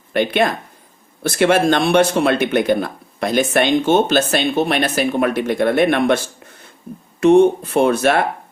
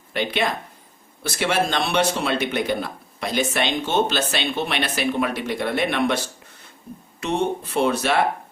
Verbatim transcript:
Right क्या। उसके बाद नंबर्स को मल्टीप्लाई करना, पहले साइन को प्लस साइन को माइनस साइन को मल्टीप्लाई कर ले, नंबर्स टू फोर जा